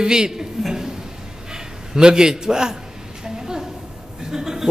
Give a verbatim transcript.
vị. Ngược gì quá.